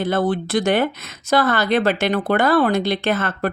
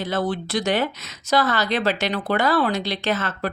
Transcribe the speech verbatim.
ಎಲ್ಲ ಉಜ್ಜಿದೆ. ಸೊ ಹಾಗೆ ಬಟ್ಟೆನೂ ಕೂಡ ಒಣಗಲಿಕ್ಕೆ ಹಾಕ್ಬಿಟ್ಟು